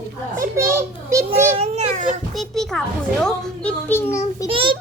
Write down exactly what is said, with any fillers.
삐삐 삐삐 삐삐 가고요. 삐삐는 삐삐